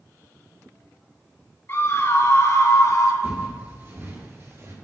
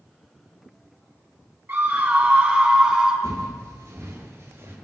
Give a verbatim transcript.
(no speech)